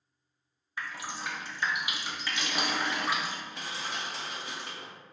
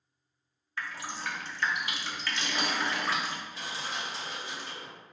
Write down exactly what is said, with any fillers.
(no speech)